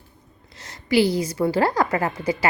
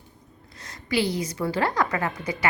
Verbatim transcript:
please বন্ধুরা আপনারা আপনাদের